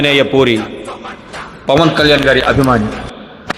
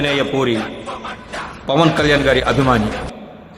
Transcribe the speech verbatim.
పూరి పవన్ కళ్యాణ్ గారి అభిమాని.